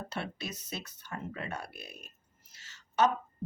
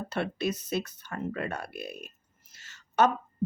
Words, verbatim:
Thirty six hundred आ गया ये। अब